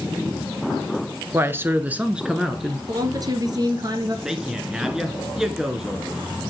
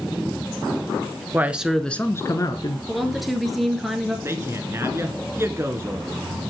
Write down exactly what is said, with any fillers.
Why, sir, the sun's come out, and won't the two be seen climbing up? They can't have you. You goes over.